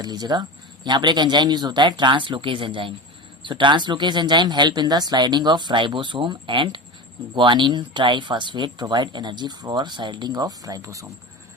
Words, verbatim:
कर लीजिएगा। यहाँ पर एक एंजाइम यूज होता है translocase enzyme. So translocase enzyme help in the sliding of ribosome and guanine triphosphate provide energy for sliding of ribosome.